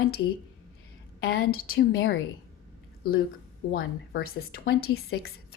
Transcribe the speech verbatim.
twenty, and to Mary, Luke one, verses twenty-six